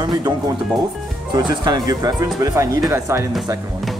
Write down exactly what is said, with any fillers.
Normally don't go into both, so it's just kind of your preference, but if I need it, I slide in the second one.